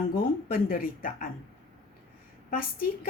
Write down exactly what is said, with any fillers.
menanggung penderitaan. Pastikan